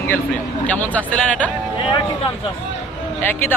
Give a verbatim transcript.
Single frame কেমন চাচ্ছিলেন এটা? একই দাম চাচ্ছি। একই দাম